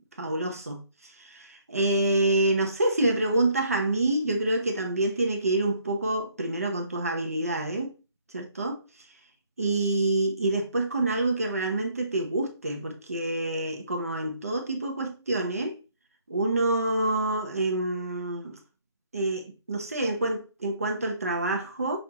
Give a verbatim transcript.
Fabuloso. Eh, no sé, si me preguntas a mí, yo creo que también tiene que ir un poco primero con tus habilidades, ¿cierto? Y, y después con algo que realmente te guste, porque como en todo tipo de cuestiones, uno, em, eh, no sé, en, cuan- en cuanto al trabajo,